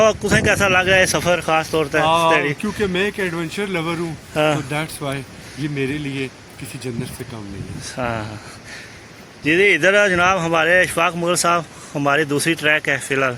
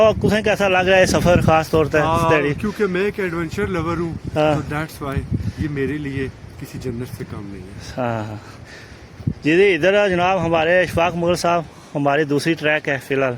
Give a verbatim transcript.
तुसें कैसा लग रहा है सफ़र ख़ास तौर पर? क्योंकि मैं एक एडवेंचर लवर हूँ, तो दैट्स वाई ये मेरे लिए किसी जन्नत से कम नहीं है। हाँ जी जी, इधर जनाब हमारे इशफाक मुगल साहब, हमारी दूसरी ट्रैक है फ़िलहाल।